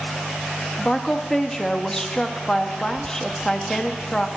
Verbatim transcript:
Barkilphedro was struck by a flash of Titanic rock